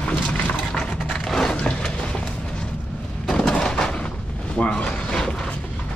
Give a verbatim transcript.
Wow.